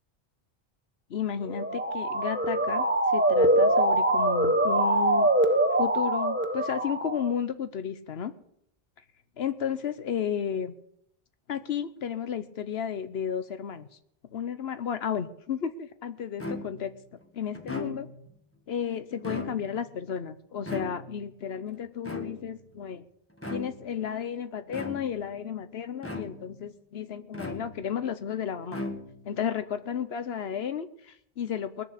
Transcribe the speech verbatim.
Imagínate que Gattaca se trata sobre como un futuro, pues así como un mundo futurista, ¿no? Entonces, eh, aquí tenemos la historia de, de dos hermanos. Un hermano, bueno, ah, bueno, antes de esto, contexto. En este mundo eh, se pueden cambiar a las personas. O sea, literalmente tú dices, bueno, tienes el A D N paterno y el A D N materno, y entonces dicen como, no, queremos los ojos de la mamá. Entonces recortan un pedazo de A D N y se lo,